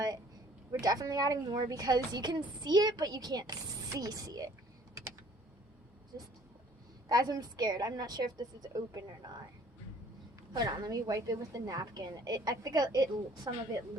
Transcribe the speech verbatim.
But we're definitely adding more because you can see it, but you can't see see it. Just, guys, I'm scared. I'm not sure if this is open or not. Hold on, let me wipe it with the napkin. It, I think it, some of it